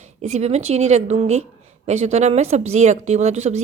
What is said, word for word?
इसी पे मैं चीनी रख दूँगी। वैसे तो ना मैं सब्ज़ी रखती हूँ, मतलब जो सब्ज़ी